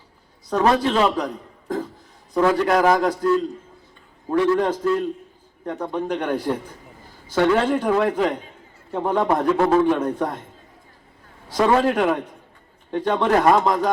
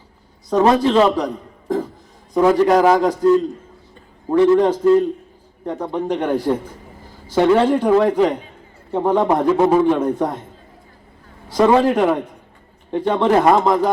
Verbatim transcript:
सर्वांची जबाबदारी, सर्वांचे काय राग असतील, उडेदुडे असतील, ते आता बंद करायचे आहेत. सगळ्यांनी ठरवायचं आहे की मला भाजप म्हणून लढायचं आहे. सर्वांनी ठरवायचं. त्याच्यामध्ये हा माझा